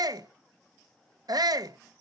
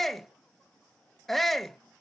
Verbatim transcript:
Hey! Hey!